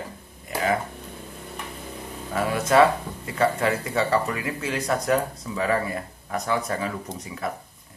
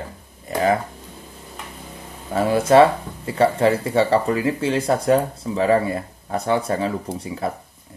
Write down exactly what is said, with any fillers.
ya. Nah, saja tiga, dari tiga kabel ini pilih saja sembarang ya, asal jangan hubung singkat.